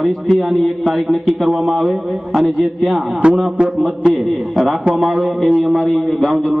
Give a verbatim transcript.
વીસ થી આની એક તારીખ નક્કી કરવામાં આવે અને જે ત્યાં પૂર્ણાકોટ મધ્યે રાખવામાં આવે એવી અમારી ગામજનો